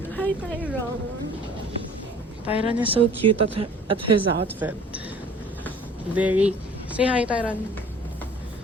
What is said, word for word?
Hi, Tyrone. Tyron is so cute at, her, at his outfit. Very... Say hi, Tyron.